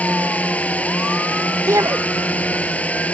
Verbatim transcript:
Damn it!